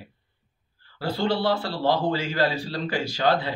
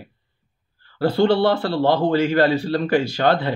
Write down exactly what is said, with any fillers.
रसूलुल्लाह सल्लल्लाहु अलैहि वसल्लम का इरशाद है